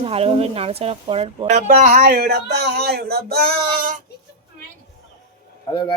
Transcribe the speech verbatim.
ভালোভাবে নাড়াচাড়া করার পর